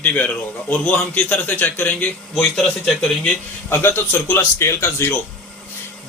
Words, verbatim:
Error होगा। और वो हम किस तरह से चेक करेंगे, वो इस तरह से चेक करेंगे, अगर तो सर्कुलर स्केल का जीरो